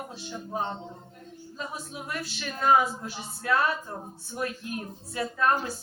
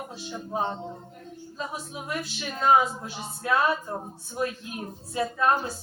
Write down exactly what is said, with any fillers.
Шабату, благословивши нас, Боже, святом своїм, святами